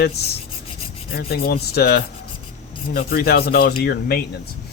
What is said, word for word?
It's everything wants to, you know, three thousand dollars a year in maintenance.